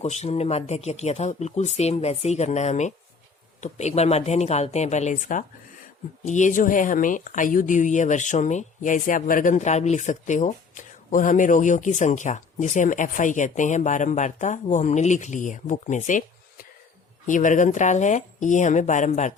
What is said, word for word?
Question हमने माध्या क्या किया था बिल्कुल सेम वैसे ही करना है हमें। तो एक बार माध्या निकालते हैं पहले इसका। ये जो है हमें आयु दी हुई है वर्षों में, या इसे आप वर्ग अंतराल भी लिख सकते हो, और हमें रोगियों की संख्या जिसे हम एफ आई कहते हैं बारंबारता, वो हमने लिख ली है बुक में से। ये वर्ग अंतराल है, ये हमें बारंबारता